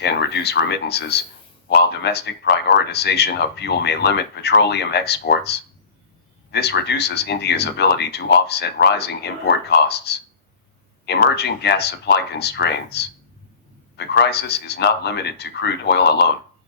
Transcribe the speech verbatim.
can reduce remittances, while domestic prioritization of fuel may limit petroleum exports. This reduces India's ability to offset rising import costs. Emerging gas supply constraints. The crisis is not limited to crude oil alone.